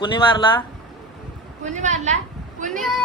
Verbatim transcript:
कुणी मारला कुणी मारला कुणी